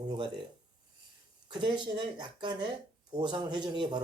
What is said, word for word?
공유가 돼요. 그 대신에 약간의 보상을 해주는 게 바로